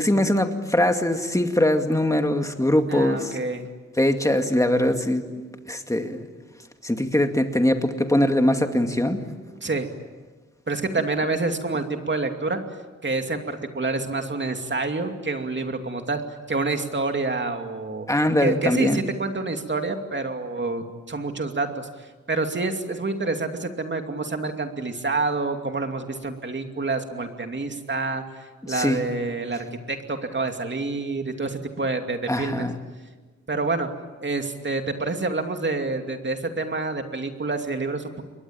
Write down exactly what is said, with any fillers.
Sí menciona frases, cifras, números, grupos, ah, okay. fechas, y la verdad sí, este, sentí que te, tenía que ponerle más atención. Sí, pero es que también a veces es como el tiempo de lectura, que ese en particular es más un ensayo que un libro como tal, que una historia o... Ándale, que, que sí, sí te cuenta una historia, pero son muchos datos. Pero sí es, es muy interesante ese tema de cómo se ha mercantilizado, cómo lo hemos visto en películas como El pianista, la sí. de El arquitecto que acaba de salir y todo ese tipo de, de, de filmes. Pero bueno, este, ¿te parece si hablamos de, de, de este tema de películas y de libros un, po